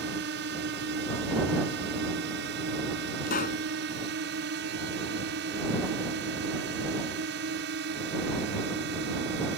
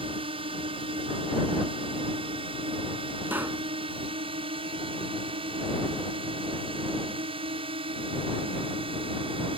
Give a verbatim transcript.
(no speech)